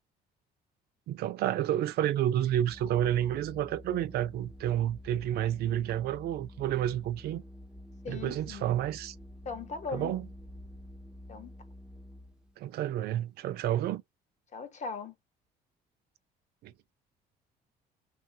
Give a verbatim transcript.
Então tá, eu, tô- eu te falei do- dos livros que eu estava lendo em inglês, eu vou até aproveitar que eu tenho um tempinho mais livre aqui agora, eu vou, vou ler mais um pouquinho, e depois a Sim, gente se fala mais, então tá tá bom. bom? Então tá. Então tá, joia. Tchau, tchau, viu? Tchau, tchau.